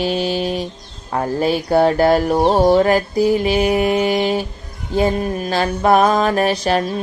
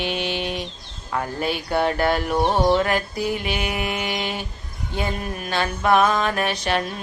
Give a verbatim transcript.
அல்லை கடலோரத்திலே என் அன்பான சண்